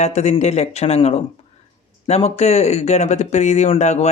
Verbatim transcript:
ത്തിൻ്റെ ലക്ഷണങ്ങളും നമുക്ക് ഗണപതി പ്രീതി ഉണ്ടാകുവാൻ